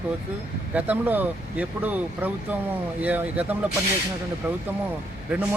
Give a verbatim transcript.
గతంలో ఎప్పుడు ప్రభుత్వము గతంలో పనిచేసినటువంటి ప్రభుత్వము రెండు